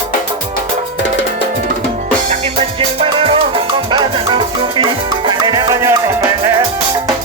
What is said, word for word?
(no speech)